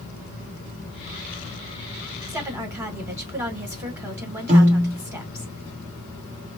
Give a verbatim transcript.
Stepan Arkadyevitch put on his fur coat and went out onto the steps.